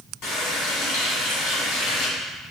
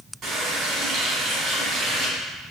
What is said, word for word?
(no speech)